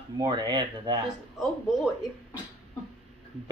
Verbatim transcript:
More to add to that. Just, oh boy.